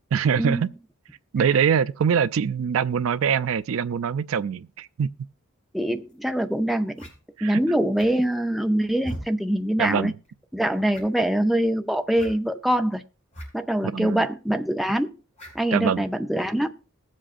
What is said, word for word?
Ừ. đấy đấy là không biết là chị đang muốn nói với em hay là chị đang muốn nói với chồng nhỉ? Chị chắc là cũng đang phải nhắn nhủ với ờ, ông ấy đây, xem tình hình như Dạ nào đấy. vâng. Dạo này có vẻ hơi bỏ bê vợ con rồi, bắt đầu là kêu Vâng. bận bận dự án. Anh ấy Dạ đợt này vâng. bận dự án lắm.